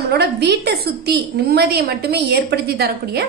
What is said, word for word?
நம்மளோட வீட்டை சுத்தி நிம்மதியை மட்டுமே ஏற்படுத்தி தரக்கூடிய